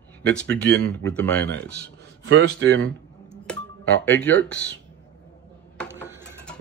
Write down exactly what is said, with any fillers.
Let's begin with the mayonnaise. First in our egg yolks.